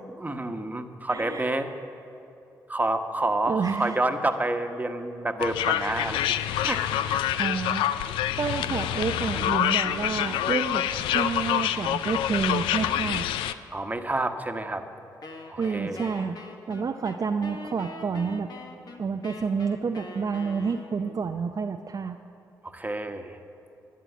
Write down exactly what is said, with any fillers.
อืมขอได้ไหมขอขอขอย้อนกลับไปเรียนแบบเดิมก่อนนะต้นขอรู้ก่อนอื่นบอกว่าที่เห็ดที่ไม่น่าสอนก็คือไม่ทาบอ๋อไม่ทาบใช่ไหมครับโอเคใช่แต่ว่าขอจำขอดก่อนนะแบบเอามันไปตรงนี้แล้วก็แบบวางมือให้คุ้นก่อนแล้วค่อยแบบทาบโอเค